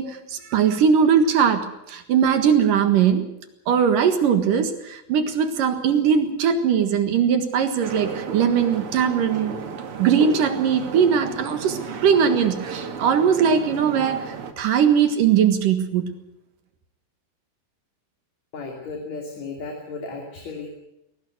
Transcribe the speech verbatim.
Spicy noodle chaat. Imagine ramen or rice noodles mixed with some Indian chutneys and Indian spices like lemon, tamarind, green chutney, peanuts, and also spring onions. Almost like, you know, where Thai meets Indian street food. My goodness me, that would actually